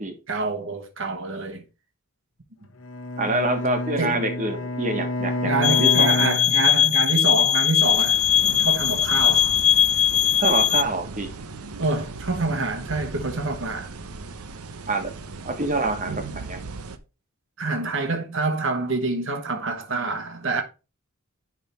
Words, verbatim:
พี่เก่าเก่าเลยอ่าแล้วเราเราพิจารณาเด็กอื่นพี่อยากอยากงานที่สองงานงานที่สองงานที่สองอ่ะชอบทำกับข้าวชอบทำข้าวพี่เออชอบทำอาหารใช่เป็นคนชอบทำอาหารอ่าแบบเอาพี่ชอบทำอาหารแบบไหนอาหารไทยก็ถ้าทำจริงๆชอบทำพาสต้าแต่